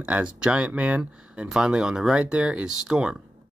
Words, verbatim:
as Giant Man. And finally on the right there is Storm.